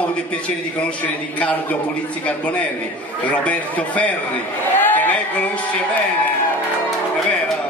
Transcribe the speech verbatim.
Ho avuto il piacere di conoscere Riccardo Polizzi Carbonelli, Roberto Ferri, che lei conosce bene, è vero?